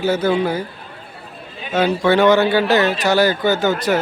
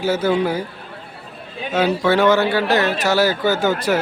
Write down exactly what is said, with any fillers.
అయితే ఉన్నాయి. అండ్ పోయిన వారం కంటే చాలా ఎక్కువ అయితే వచ్చాయి.